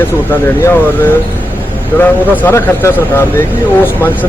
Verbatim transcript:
सहूलतां देनियां और ਜਿਹੜਾ ਉਹਦਾ ਸਾਰਾ ਖਰਚਾ ਸਰਕਾਰ ਦੇਗੀ। ਉਸ ਮੰਚ